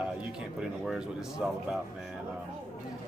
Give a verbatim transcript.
Uh, you can't put into words what this is all about, man. Um,